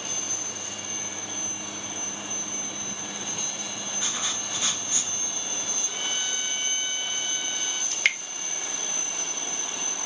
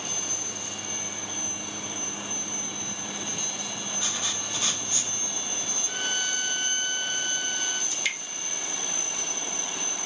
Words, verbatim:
(no speech)